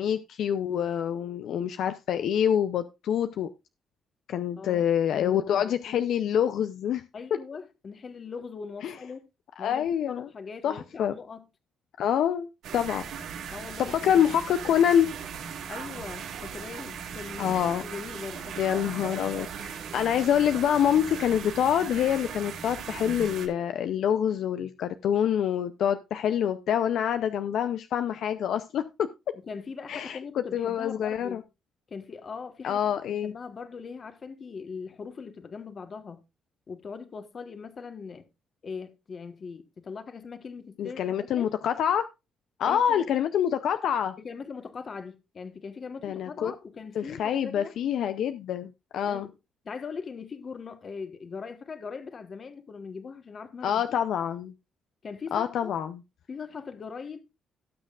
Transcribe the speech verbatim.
ميكي و... ومش عارفة ايه وبطوط و... كانت اه وتقعدي تحلي اللغز. ايوه نحل اللغز ونوصله ونوصله ايوه بحاجات ونطلع تحفة. نقط. اه طبعا. اه طب والله. فاكرة المحقق كونان؟ ايوه فاكراه، كان اه كان جميل برضه. يا نهار أبيض. أنا عايزة أقولك بقى مامتي كانت بتقعد، هي اللي كانت تقعد تحل ال- اللغز والكرتون وتقعد تحل وبتاع، وأنا قاعدة جنبها مش فاهمة حاجة أصلا. وكان في بقى حاجه تانية كنت كنت ببقى بحبها برضه. صغيرة. كان في اه في حاجه تانية اه كنت ايه. بحبها برضه، ليه عارفه انت الحروف اللي بتبقى جنب بعضها وبتقعدي توصلي مثلا إيه، يعني انت تطلعي حاجه اسمها كلمه السر في الكلمات الاخر. المتقاطعة. اه ايوه الكلمات المتقاطعة. الكلمات المتقاطعه دي، يعني في كان في كلمات أنا متقاطعه وكان كنت في حاجه خايبة تانية. فيها جدا. ايوه اه انت عايزه اقول لك ان في جورنا آه، جرايد، فاكره الجرايد بتاعت زمان اللي كنا بنجيبوها عشان نعرف مالها اه بالظبط. طبعا. كان في اه صفحه طبعا. في صفحه في الجرايد